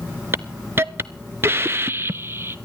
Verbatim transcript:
(no speech)